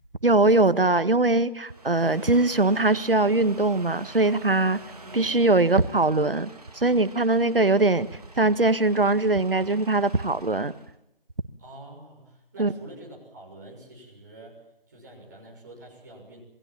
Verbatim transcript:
有有的，因为呃，金丝熊它需要运动嘛，所以它必须有一个跑轮。所以你看的那个有点像健身装置的，应该就是它的跑轮。哦，那对，除了这个跑轮，其实就像你刚才说，它需要运